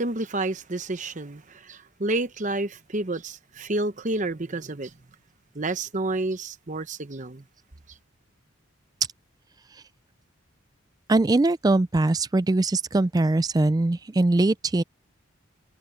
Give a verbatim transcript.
simplifies decision. Late life pivots feel cleaner because of it. Less noise, more signal. An inner compass reduces comparison in late teen.